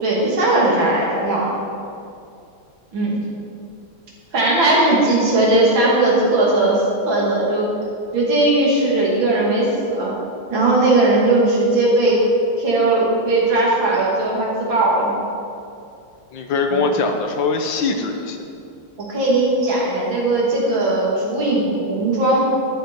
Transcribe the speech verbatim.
对，第三个是啥来着？忘了。嗯，反正它是集齐了这三个特色特色，就直接预示着一个人没死，然后那个人就直接被 kill 被抓出来了，最后他自爆了。你可以跟我讲的稍微细致一些。我可以给你讲一下这个这个主影红妆。